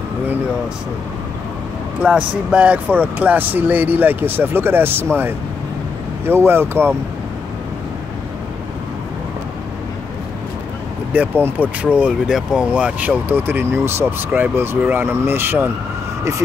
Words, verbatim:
Really awesome. Classy bag for a classy lady like yourself. Look at that smile. You're welcome. We're there on patrol, we're there on watch. Shout out to the new subscribers. We're on a mission.